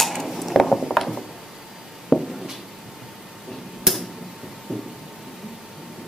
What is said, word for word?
(no speech)